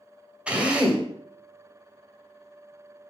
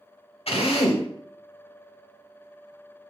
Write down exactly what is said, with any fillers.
(no speech)